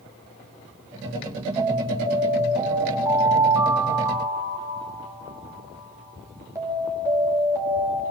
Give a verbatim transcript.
(no speech)